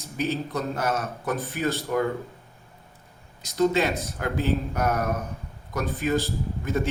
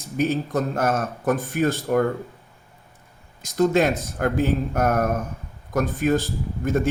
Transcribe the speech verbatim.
being con, uh, confused, or students are being uh, confused with the